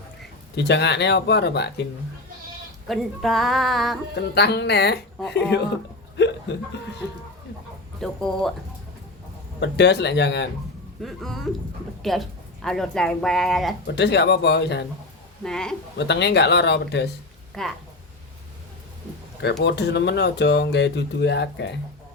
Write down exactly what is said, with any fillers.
Dicangakne apa ora Pak Din? Kentang. Kentang neh. Heeh. Tuku pedas lek jangan. Heeh. Pedas. Alus lewel. Pedas enggak apa-apa pisan. Nah. Wetenge enggak lara pedas. Enggak. Kayak pedes nemen aja gawe duduhe akeh.